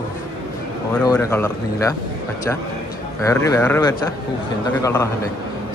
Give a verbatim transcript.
ഓരോരോ കളർ നീല പച്ച വേറൊരു വേറൊരു പച്ച എന്തൊക്കെ കളറാണല്ലേ